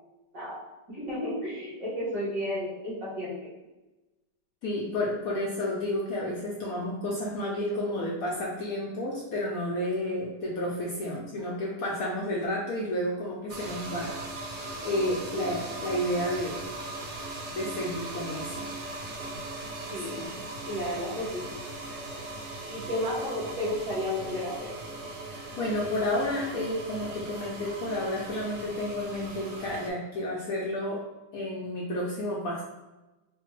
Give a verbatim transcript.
nada. Es que soy bien impaciente. Sí, por, por eso digo que a veces tomamos cosas más bien como de pasatiempos, pero no de, de profesión, sino que pasamos el rato y luego como que se nos va eh, la, la idea de, de seguir con eso. Sí, Sí. sí, la verdad que sí. ¿Y qué más te gustaría aprender a hacer? Bueno, por ahora, eh, como te comenté, por ahora solamente tengo en mente el kayak. Quiero hacerlo en mi próximo paso